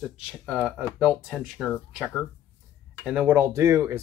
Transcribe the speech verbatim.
a, ch uh, a belt tensioner checker. And then what I'll do is